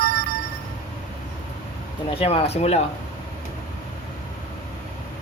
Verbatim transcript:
Ito na siya mga kasimula.